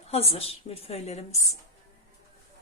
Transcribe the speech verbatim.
Hazır milföylerimiz.